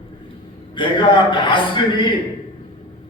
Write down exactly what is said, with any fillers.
배가 났으니